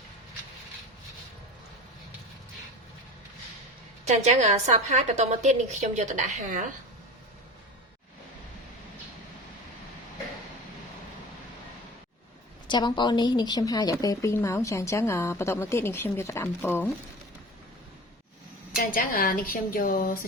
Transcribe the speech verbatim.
จังจังอ่ะซาพาแต่ตัวมาเตี้ยนี่ยมโยตดาหาจ้าบางปอนนี้นี่ยมหาอยากไปปีเมาจังจังอ่ะประตูมาเตี้ยนี่ยมโยตดาอัมปงจังจังอ่ะนี่ยมโยส